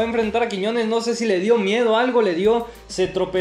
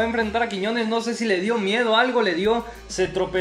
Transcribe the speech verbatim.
Va a enfrentar a Quiñones, no sé si le dio miedo, algo le dio, se tropezó.